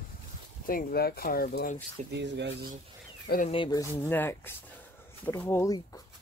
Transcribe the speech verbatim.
I think that car belongs to these guys, or the neighbors next. But holy crap.